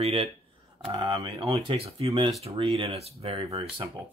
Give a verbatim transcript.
read it. Um, it only takes a few minutes to read, and it's very, very simple.